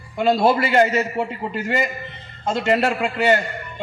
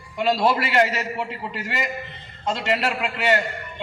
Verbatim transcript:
ಒಂದೊಂದು ಹೋಬಳಿಗೆ ಐದೈದು ಕೋಟಿ ಕೊಟ್ಟಿದ್ವಿ. ಅದು ಟೆಂಡರ್ ಪ್ರಕ್ರಿಯೆ